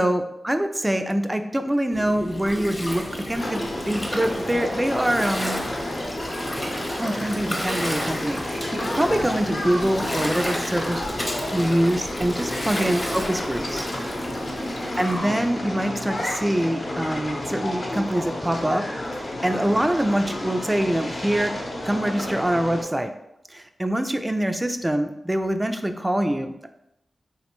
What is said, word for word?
So, I would say and I don't really know where you would look again, because they they're they're they are, um oh, I'm trying to think of the category of company. You could probably go into Google or whatever service you use and just plug in focus groups. And then you might start to see, um, certain companies that pop up, and a lot of them want you will say, you know, "Here, come register on our website." And once you're in their system, they will eventually call you